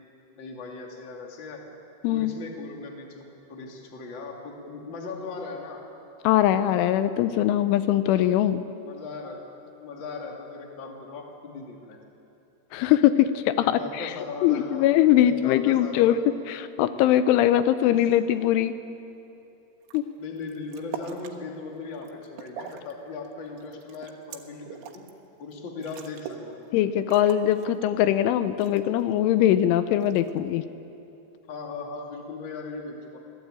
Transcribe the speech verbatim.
नहीं भाई ऐसे है वैसे है, तो हम्म। इसमें एक और मैं बीच में थोड़ी सी छूट गया। आपको मजा तो आ रहा है ना? आ रहा है आ रहा है, मैंने तुम सुनाओ, मैं सुन तो रही हूँ। मजा आ रहा है, मजा आ रहा है तो फिर एक काम करो, आप खुद ही देखना है। यार, काम का सारा मजा मैं खराब, बीच में काम का क्यों सारा छोड़, मजा। अब तो मेरे को लग रहा था सुन ही लेती पूरी। नहीं नहीं नहीं, मैंने जानबूझ के तो मतलब यहाँ पे सुनाई है ताकि आपका इंटरेस्ट मैं थोड़ा बिल्ड कर दूँ और उसको फिर आप देख सको। ठीक है, कॉल जब खत्म करेंगे ना हम, तो मेरे को ना मूवी भेजना, फिर मैं देखूंगी। हाँ हाँ हाँ बिल्कुल, मैं यार ये देख चुका हूँ।